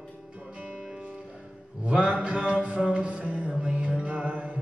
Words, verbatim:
Well, I come from a family of liars.